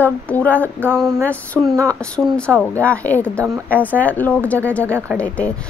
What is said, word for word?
तब पूरा गांव में सुनना सुन सा हो गया एकदम, ऐसे लोग जगह जगह खड़े थे।